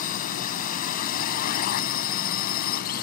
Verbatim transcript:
(no speech)